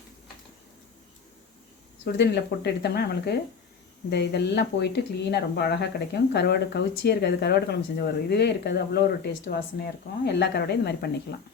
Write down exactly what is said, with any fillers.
சுடுதண்ணியில் போட்டு எடுத்தோம்னா நம்மளுக்கு இந்த இதெல்லாம் போயிட்டு க்ளீனாக ரொம்ப அழகாக கிடைக்கும். கருவாடு கவுச்சியே இருக்காது, கருவாடு குழம்பு செஞ்ச ஒரு இதுவே இருக்காது, அவ்வளோ ஒரு டேஸ்ட்டு வாசனையாக இருக்கும். எல்லா கருவாடையும் இந்த மாதிரி பண்ணிக்கலாம்.